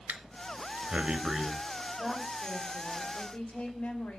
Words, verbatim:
Heavy breathing. Thus, therefore, if we take memory